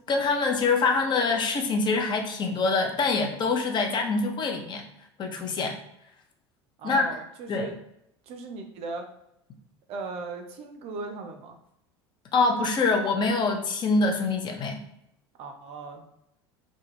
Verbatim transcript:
跟他们其实发生的事情其实还挺多的，但也都是在家庭聚会里面会出现。那哦，就对。是就是你的呃亲哥他们吗？哦，不是，我没有亲的兄弟姐妹。哦，